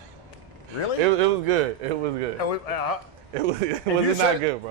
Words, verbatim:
Really? It, it was good. It was good. Uh, it was. It was not good, bro.